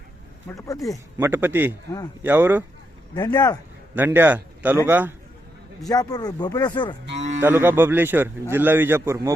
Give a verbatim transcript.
मठपती मठपती यावर धंड्याळ धंड्याळ तालुका विजापूर बबलेश्वर तालुका बबलेश्वर जिल्हा विजापूर.